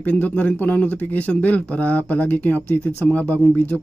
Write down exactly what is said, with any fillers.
Pindot na rin po ng notification bell para palagi kayong updated sa mga bagong video.